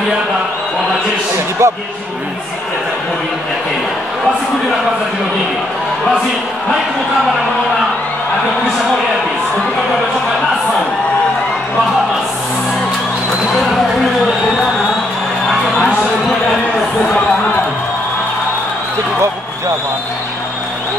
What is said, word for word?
Kibabu. Basi kundi la kwanza ndio hili. Basi Mike Mukamba na Mwana akikulisha goli ya Elvis. Kumbuka kwa kutoka Nassau, Bahamas. Kutoka kule Ghana akikulisha goli ya Elvis kutoka Bahamas. Kibabu kujaa bwana.